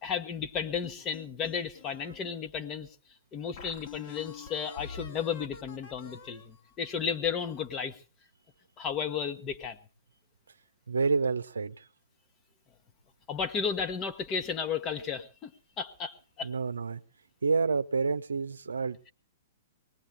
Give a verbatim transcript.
have independence, and whether it's financial independence, emotional independence, uh, I should never be dependent on the children. They should live their own good life, however they can. Very well said. Uh, But you know that is not the case in our culture. No, no. Here, uh, parents is uh,